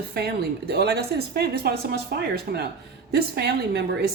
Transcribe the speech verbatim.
family, like I said, it's family. That's why so much fire is coming out. This family member is